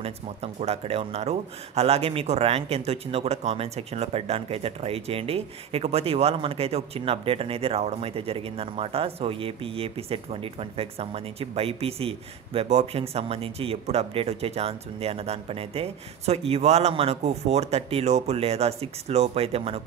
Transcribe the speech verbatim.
Students మొత్తం కూడా అక్కడే ఉన్నారు. అలాగే మీకు ర్యాంక్ ఎంత వచ్చిందో కూడా కామెంట్ సెక్షన్లో పెట్టడానికి అయితే ట్రై చేయండి. ఇకపోతే ఇవాళ మనకైతే ఒక చిన్న అప్డేట్ అనేది రావడం అయితే జరిగిందనమాట. So AP AP set twenty twenty ఫైవ్కి సంబంధించి బైపీసీ వెబ్ ఆప్షన్కి సంబంధించి ఎప్పుడు అప్డేట్ వచ్చే ఛాన్స్ ఉంది అన్న దానిపైన అయితే సో ఇవాళ మనకు ఫోర్ థర్టీ లోపు లేదా సిక్స్ లోపు అయితే మనకు